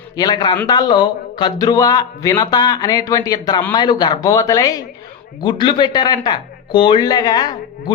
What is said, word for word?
ఇలా గ్రంథాల్లో కద్రువ వినత అనేటువంటి ఇద్దరు అమ్మాయిలు గర్భవతులై గుడ్లు పెట్టారంట. కోళ్ళగా